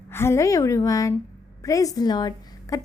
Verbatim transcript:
Hello everyone, praise the Lord.